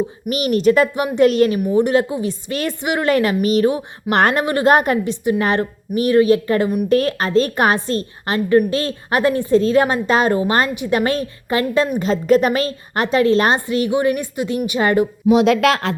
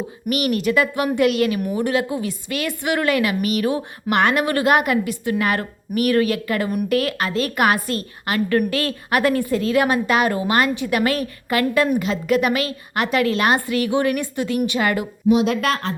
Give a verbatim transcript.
మీ నిజతత్వం తెలియని మూఢులకు విశ్వేశ్వరులైన మీరు మానవులుగా కనిపిస్తున్నారు. మీరు ఎక్కడ ఉంటే అదే కాశీ అంటుంటే అతని శరీరమంతా రోమాంచితమై కంఠం గద్గతమై అతడిలా శ్రీగురిని స్తుతించాడు. మొదట